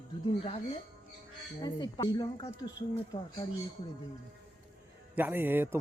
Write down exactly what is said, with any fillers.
দুদিন রাখলে এই লঙ্কা তো সঙ্গে তরকারি ইয়ে করে দেবে। জানি এ তো